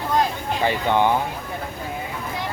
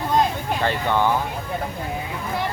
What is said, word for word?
ไก่สอง